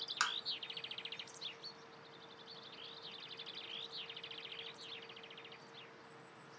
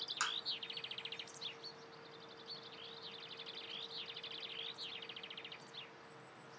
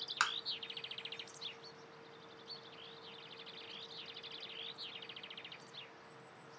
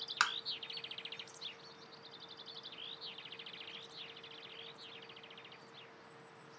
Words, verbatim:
(no speech)